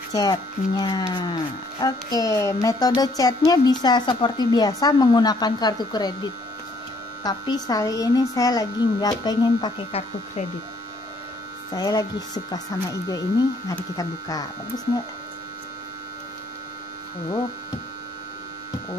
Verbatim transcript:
chatnya. Oke, metode chatnya bisa seperti biasa menggunakan kartu kredit. Tapi kali ini saya lagi nggak pengen pakai kartu kredit. Saya lagi suka sama hijau ini. Mari kita buka. Bagus nggak? Oh.